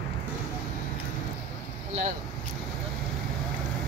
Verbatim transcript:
Hello.